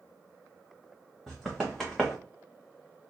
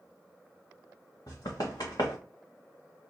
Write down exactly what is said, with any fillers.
(no speech)